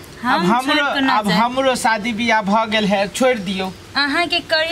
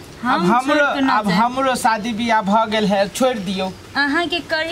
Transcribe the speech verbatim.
अब हमरो अब हमरो शादी बियाह भ गेल है, छोड़ दियो। अहाँ के